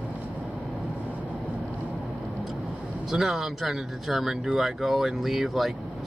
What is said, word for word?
So now I'm trying to determine, do I go and leave like